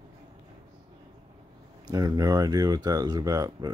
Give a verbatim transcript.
I have no idea what that was about, but